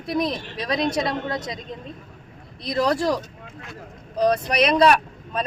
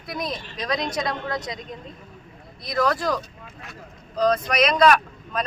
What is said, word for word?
ని వివరించడం కూడా జరిగింది. ఈరోజు స్వయంగా మన